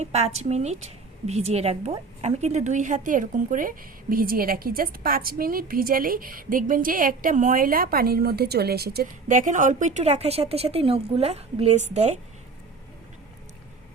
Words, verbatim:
পাঁচ মিনিট ভিজিয়ে রাখবো। আমি কিন্তু দুই হাতে এরকম করে ভিজিয়ে রাখি। জাস্ট পাঁচ মিনিট ভিজালেই দেখবেন যে একটা ময়লা পানির মধ্যে চলে এসেছে। দেখেন অল্প একটু রাখার সাথে সাথে নখগুলা গ্লেজ দেয়।